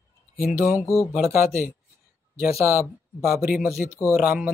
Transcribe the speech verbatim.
हिंदुओं को भड़काते, जैसा बाबरी मस्जिद को राम